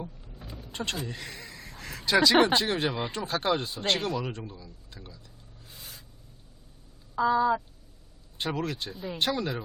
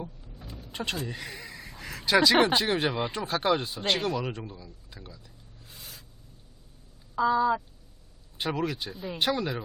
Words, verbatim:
천천히. 자, 지금 지금 이제 뭐 좀 가까워졌어. 네. 지금 어느 정도 된 것 같아? 아, 잘 모르겠지? 네. 창문 내려.